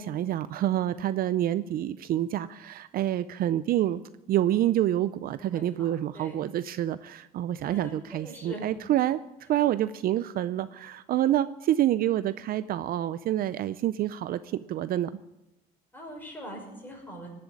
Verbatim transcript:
想一想，呵呵，他的年底评价，哎，肯定有因就有果，他肯定不会有什么好果子吃的，啊，我想一想就开心。哎，突然突然我就平衡了，哦，那谢谢你给我的开导哦，我现在，哎，心情好了挺多的呢。哦，是吧？心情好了